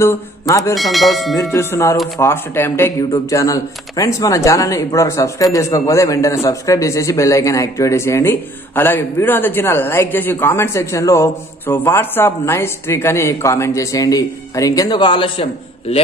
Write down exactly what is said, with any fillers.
నా పేరు సంతోష్, మీరు చూస్తున్నారు fast time tech YouTube channel. Friends, మన ఛానల్ ని ఇప్పటివరకు సబ్స్క్రైబ్ చేసుకోకపోతే వెంటనే సబ్స్క్రైబ్ చేసేసి బెల్ ఐకాన్ యాక్టివేట్ చేయండి. అలాగే వీడియో అంతా చిన్న లైక్ చేసి కామెంట్ సెక్షన్ లో సో వాట్సాప్ నైస్ ట్రిక్ అని కామెంట్ చేసేయండి. మరి ఇంకెందుకు ఆలస్యం,